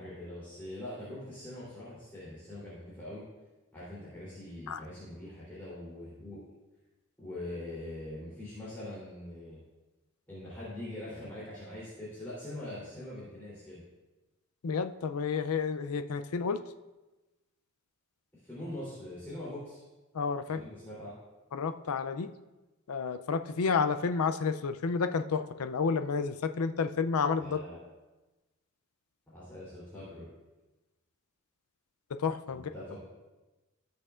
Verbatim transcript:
حاجة كده، بس لأ تجربة السينما بصراحة تستاهل، السينما كانت نضيفة قوي. عارف انت، كراسي كراسي مريحة كده وهدوء، ومفيش مثلا ان حد يجي يرخم عليك عشان عايز تبس. لا، سينما سينما بنت ناس كده. بجد؟ طب هي هي هي كانت فين قلت؟ في مول مصر، سينما فوكس. اه انا فاكر. اكيد سمعت عنها. اتفرجت على دي. آه، اتفرجت فيها على فيلم عسل اسود. الفيلم ده كان تحفه، كان اول لما نزل. فاكر انت الفيلم عمل الضجه؟ يا عسل اسود فاكره. ده تحفه بجد. ده طب